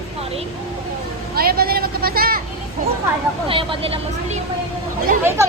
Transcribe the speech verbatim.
Kaya ba nila magkapasa? Oo, kaya ko. Kaya ba nila mag-sleep?